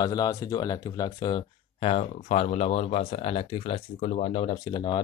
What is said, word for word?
फाजला से जो electric flux है फार्मूला वो हमारे पास electric flux equal one over epsilon R